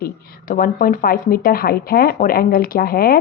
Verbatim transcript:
T. तो one point five metre height है और एंगल क्या है